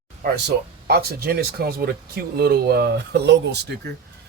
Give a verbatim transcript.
All right, so Oxygenix comes with a cute little uh, logo sticker.